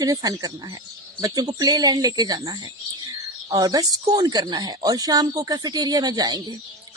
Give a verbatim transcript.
ने फन करना है, बच्चों को प्ले लैंड लेके जाना है और बस स्कून करना है। और शाम को कैफेटेरिया में जाएंगे,